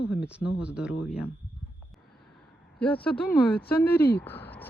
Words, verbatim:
Міцного здоров'я. Я це думаю, це не рік,